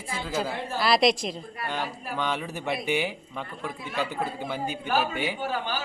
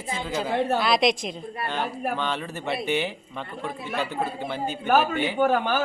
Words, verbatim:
తెచ్చిర్రు మా అల్లుడిది బర్త్డే, మా అక్క కొడుకుది పెద్ద కొడుకుది మందీప్ది బర్త్డే.